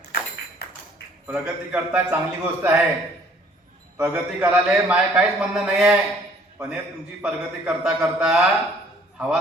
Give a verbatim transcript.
प्रगती करता चांगली गोष्ट आहे, प्रगती करायला माय काहीच म्हणणं नाही आहे, पण हे तुमची प्रगती करता करता हवा